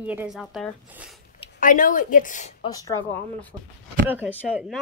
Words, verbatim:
it is out there. I know it gets a struggle. I'm gonna flip. Okay, so now